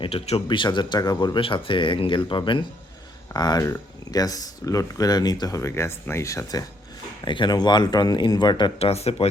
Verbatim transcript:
এটা চব্বিশ হাজার টাকা পড়বে, সাথে অ্যাঙ্গেল পাবেন। আর গ্যাস লোড করে নিতে হবে, গ্যাস নাই সাথে। এখানে ওয়ালটন ইনভার্টারটা আছে